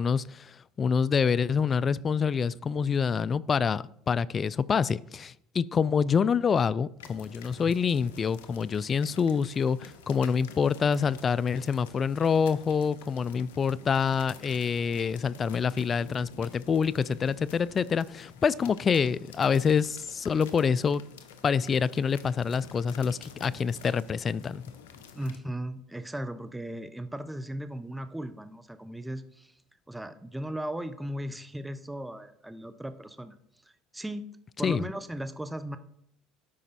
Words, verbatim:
unos, unos deberes o unas responsabilidades como ciudadano para, para que eso pase. Y como yo no lo hago, como yo no soy limpio, como yo sí ensucio, como no me importa saltarme el semáforo en rojo, como no me importa eh, saltarme la fila del transporte público, etcétera, etcétera, etcétera, pues como que a veces solo por eso pareciera que uno le pasara las cosas a, los que, a quienes te representan. Uh-huh, exacto, porque en parte se siente como una culpa, ¿no? O sea, como dices, o sea, yo no lo hago y cómo voy a exigir esto a, a la otra persona. Sí, por sí. lo menos en las cosas más